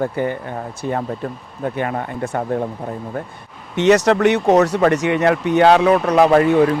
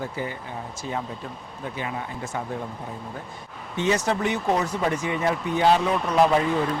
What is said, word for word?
ഇതൊക്കെ ചെയ്യാൻ പറ്റും. ഇതൊക്കെയാണ് അതിൻ്റെ സാധ്യതകളെന്ന് പറയുന്നത്. പി എസ് ഡബ്ല്യു കോഴ്സ് പഠിച്ചു കഴിഞ്ഞാൽ പി ആറിലോട്ടുള്ള വഴി ഒരു